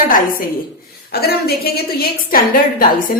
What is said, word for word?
Dice है ये। अगर हम देखेंगे तो ये एक स्टैंडर्ड डाइस है।